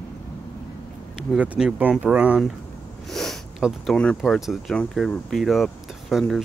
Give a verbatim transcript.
We got the new bumper on. All the donor parts of the junkyard were beat up. The fenders